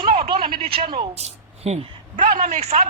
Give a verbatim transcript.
No, don't let me the channel. Hmm. Brother makes up